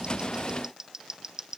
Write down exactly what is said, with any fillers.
(no speech)